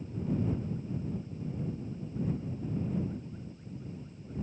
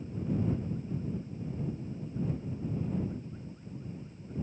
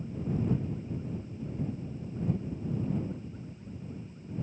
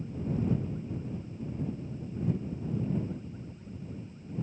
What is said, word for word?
(no speech)